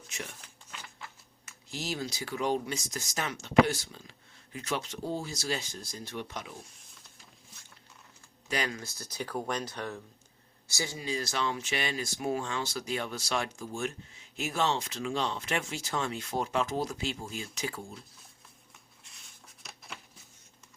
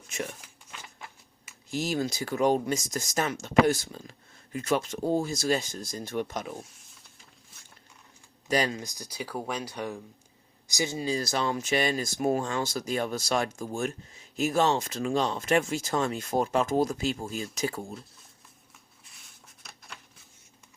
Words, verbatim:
He even tickled old Mister Stamp the postman, who dropped all his letters into a puddle. Then Mister Tickle went home. Sitting in his armchair in his small house at the other side of the wood, he laughed and laughed every time he thought about all the people he had tickled.